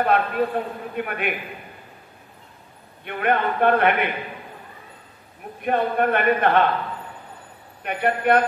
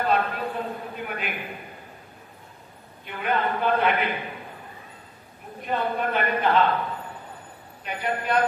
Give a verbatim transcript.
भारतीय संस्कृतीमध्ये जेवढे अवतार झाले, मुख्य अवतार झाले दहा, त्याच्यात त्या